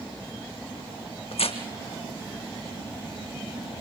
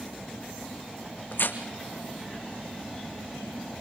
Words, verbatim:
(no speech)